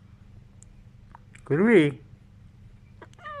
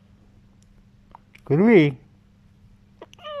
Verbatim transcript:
Quý vị